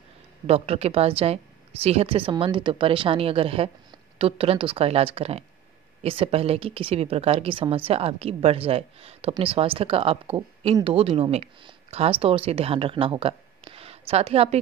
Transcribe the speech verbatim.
Doctor के पास जाएं। सेहत से संबंधित परेशानी अगर है तो तुरंत उसका इलाज कराएं, इससे पहले कि किसी भी प्रकार की समस्या आपकी बढ़ जाए। तो अपने स्वास्थ्य का आपको इन दो दिनों में खास तौर से ध्यान रखना होगा। साथ ही आप एक